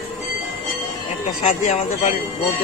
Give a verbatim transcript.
একটা সাথী আমাদের বাড়ির